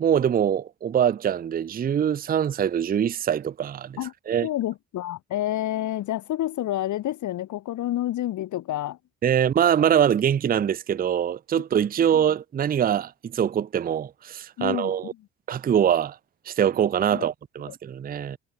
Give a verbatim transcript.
もうでも、おばあちゃんでじゅうさんさいとじゅういっさいとかであ、すかね。そうですか。えー、じゃあそろそろあれですよね、心の準備とか。で、まあ、まだまだ元気なんですけど、ちょっと一応何がいつ起こっても、あの、ね覚悟はしておこうかなとは思ってますけどね。